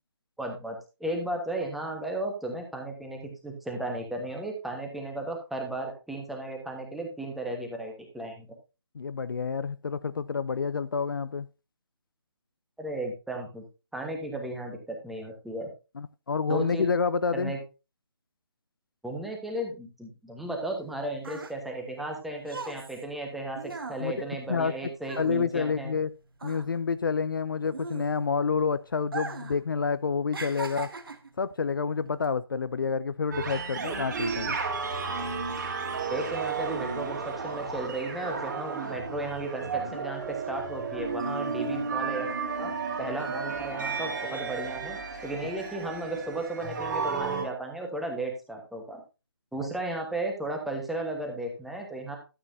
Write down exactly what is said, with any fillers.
बहुत बहुत एक बात तो है, यहाँ गए हो तुम्हें खाने पीने की चि- चिंता नहीं करनी होगी। खाने पीने का तो हर बार तीन समय के खाने के लिए तीन तरह की वैरायटी खिलाएंगे। ये बढ़िया है यार, चलो फिर तो तेरा बढ़िया चलता होगा यहाँ पे। अरे एकदम, खाने की कभी यहाँ दिक्कत नहीं होती है। हाँ, और दो घूमने की चीज जगह बता दे। करने, घूमने के लिए तुम बताओ तुम्हारा इंटरेस्ट कैसा है। इतिहास का इंटरेस्ट है, यहाँ पे इतनी ऐतिहासिक स्थल है, मुझे इतने बढ़िया ऐतिहासिक एक से एक स्थलें भी म्यूजियम है। चलेंगे, म्यूजियम भी चलेंगे, मुझे कुछ नया मॉल वॉल हो अच्छा जो देखने लायक हो वो भी चलेगा। सब चलेगा, मुझे बता बस पहले बढ़िया करके, फिर डिसाइड करते हैं कहाँ चलते हैं। देखो यहाँ पे अभी मेट्रो कंस्ट्रक्शन में चल रही है, और जहाँ मेट्रो यहाँ की कंस्ट्रक्शन जहाँ पे स्टार्ट होती है वहाँ डीबी मॉल है यहाँ का। पहला मॉल है यहाँ का, बहुत बढ़िया है। लेकिन यही है कि हम अगर सुबह सुबह निकलेंगे तो वहाँ नहीं जा पाएंगे, वो थोड़ा लेट स्टार्ट होगा। दूसरा यहाँ पे थोड़ा कल्चरल अगर देखना है तो यहाँ